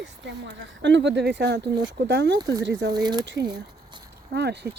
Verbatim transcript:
Може. А ну подивися на ту ножку, давно ти зрізали його чи ні? А, ще